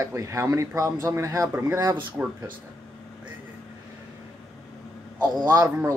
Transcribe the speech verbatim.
exactly how many problems I'm going to have, but I'm going to have a squirt piston. A lot of them are